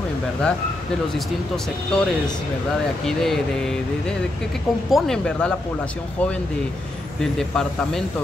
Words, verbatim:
en verdad, de los distintos sectores, verdad, de aquí, de, de, de, de, de que, que componen, verdad, la población joven de, del departamento.